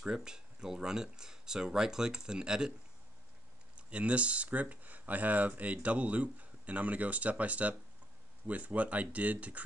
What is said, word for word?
script, it'll run it. So right click, then edit. In this script I have a double loop, and I'm going to go step by step with what I did to create